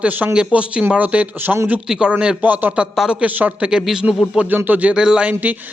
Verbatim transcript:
ভারতের সঙ্গে পশ্চিম ভারতের সংযুক্তিকরণের পথ অর্থাৎ তারকেশ্বর থেকে বিষ্ণুপুর পর্যন্ত যে রেল লাইনটি